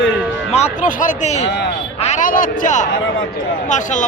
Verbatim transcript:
মাত্র সাড়ে তেইশ। আরা বাচ্চা, মাশাআল্লাহ